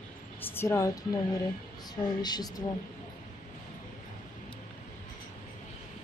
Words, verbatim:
стирают в номере свое вещество.